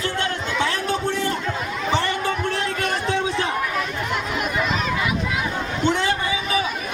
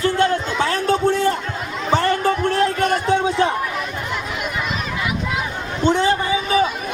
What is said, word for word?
बायांनो पुढे या, बायांनो पुढे या, इकडे रस्त्यावर बसा. पुढे